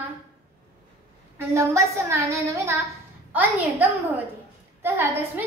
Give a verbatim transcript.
लम्बस्य ज्ञानेन विना अन्यदं भवति। तथा तस्मिन्